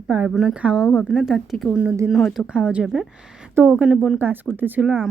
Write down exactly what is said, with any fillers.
পারবো না, খাওয়াও হবে না, তার থেকে অন্য দিন হয়তো খাওয়া যাবে। তো ওখানে বোন কাজ করতেছিল।